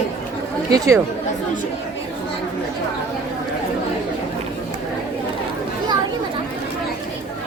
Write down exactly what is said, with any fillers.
Geçiyor.